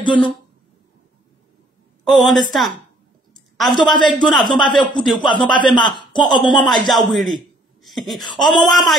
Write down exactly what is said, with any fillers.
jóná. Oh, understand? Àfi tó bá fẹ́ jóná, àfi tó bá fẹ́ kú de kú, àfi tó bá fẹ́ máa kon ọmọ wa máa ya wèrè. Ọmọ wa máa